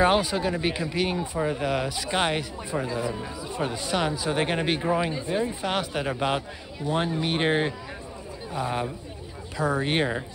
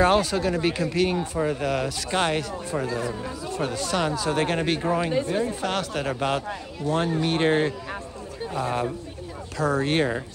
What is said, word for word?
They're also going to be competing for the sky, for the for the sun, so they're going to be growing very fast at about one meter uh, per year.